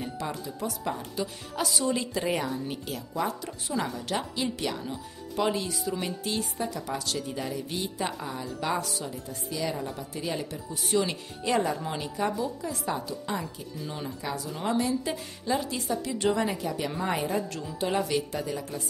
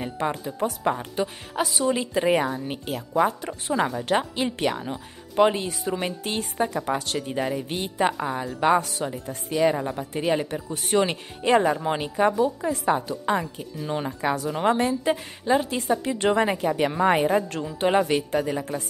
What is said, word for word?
nel parto e postparto a soli tre anni e a quattro suonava già il piano. Polistrumentista, capace di dare vita al basso, alle tastiere, alla batteria, alle percussioni e all'armonica a bocca, è stato anche, non a caso nuovamente, l'artista più giovane che abbia mai raggiunto la vetta della classifica